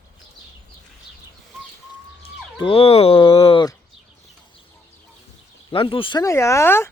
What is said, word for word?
Dur. Lan dursana ya.